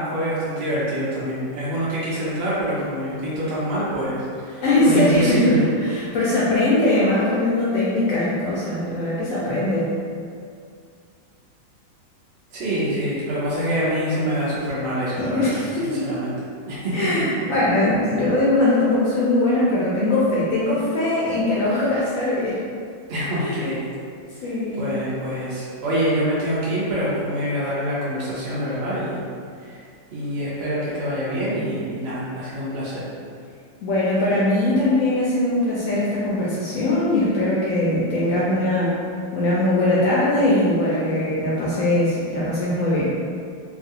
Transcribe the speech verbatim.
fue bastante divertido también. Es uno que quise entrar, pero como yo pinto tan mal, pues ¿En fue serio? imposible. Pero se aprende, vas aprendiendo técnicas y cosas, de verdad que se aprende. Sí, sí, lo que pasa es que a mí se me da súper mal eso, la verdad, sinceramente. Bueno, yo dibujando tampoco soy muy buena, pero tengo fe, tengo fe en que lo voy a hacer bien. Ok, Sí. pues, pues, oye, yo me tengo que ir, pero fue muy agradable la conversación, de verdad, y, y espero que te vaya bien y, y nada, ha sido un placer. Bueno, para mí también ha sido un placer esta conversación y espero que tengas una, una muy buena tarde y bueno, que la pases, la pases muy bien.